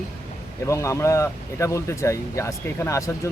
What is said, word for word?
এবং আমরা এটা বলতে চাই যে আজকে এখানে আসার জন্য